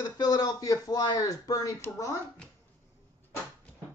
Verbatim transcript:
The Philadelphia Flyers, Bernie Parent.